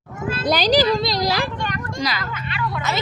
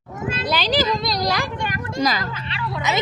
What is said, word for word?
লাইনে হবে এগুলা না আমি